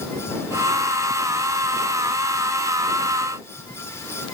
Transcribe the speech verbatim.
(no speech)